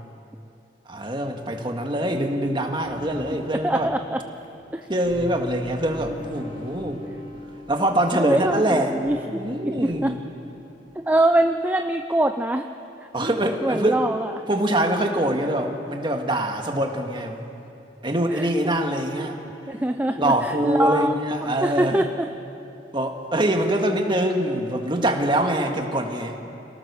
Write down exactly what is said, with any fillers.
เออไปโทนนั้นเลยดึงดึงดราม่ากับเพื่อนเลยเพื่อนก็แบบเพื่อนแบบอะไรเงี้ยเพื่อนแบบโอ้โหแล้วพอตอนเฉลยนั่นแหละเออเป็นเพื่อนนี่โกรธนะเหมือนเราอะพวกผู้ชายไม่ค่อยโกรธกันแบบมันจะแบบด่าสะบดกันไงไอ้นู่นไอ้นี่ไอ้นั่นอะไรเงี้ยหลอกกูอะไรเงี้ยเออบอกเฮ้ยมันก็ต้องนิดนึงแบบรู้จักอยู่แล้วไงเก็บกดไง